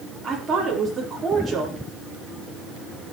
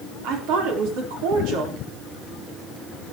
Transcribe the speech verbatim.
I thought it was the cordial.